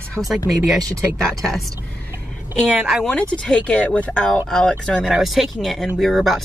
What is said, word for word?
I was like, maybe I should take that test. And I wanted to take it without Alex knowing that I was taking it, and we were about to